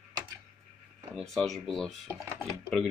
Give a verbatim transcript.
Оно в саже было все. И